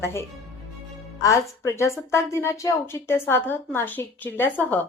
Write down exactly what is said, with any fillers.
आहे। आज प्रजासत्ताक दिनाचे औचित्य साधत नाशिक जिल्ह्यासह